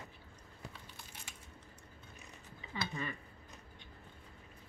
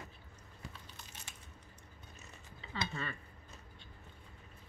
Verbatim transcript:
Mm-hmm.